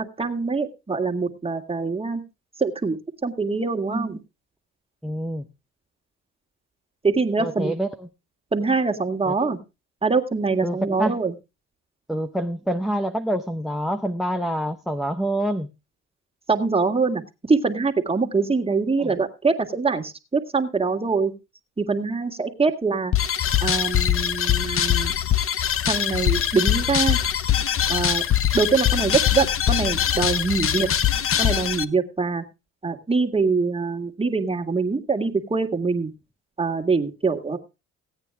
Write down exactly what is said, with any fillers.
Căng đấy, gọi là một, ờ, cái, a, sự thử thách trong tình yêu, đúng không? Ừm. Thế thì nó là Ờ, phần thế bây phần hai là sóng đấy, gió à? À, đâu, phần này là ừ, sóng phần gió hai rồi. ừ, phần phần hai là bắt đầu sóng gió, phần ba là sóng gió hơn. Sóng gió hơn à? Thế thì phần hai phải có một cái gì đấy đi, là đoạn kết là sẽ giải quyết xong cái đó rồi. Thì phần hai sẽ kết là, ờm, thằng này đứng ra, ờ, đầu tiên là con này rất giận, con này đòi nghỉ việc, con này đòi nghỉ việc và, ờ, đi về, ờ, đi về nhà của mình, tức là đi về quê của mình, ờ, để, kiểu, ờ